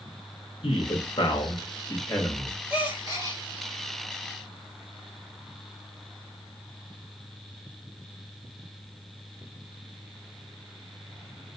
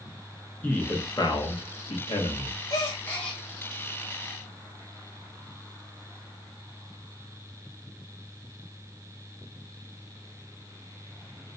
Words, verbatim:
He had found the enemy.